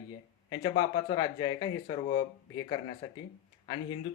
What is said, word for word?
आहे, यांच्या बापाचं राज्य आहे का हे सर्व हे करण्यासाठी. आणि हिंदू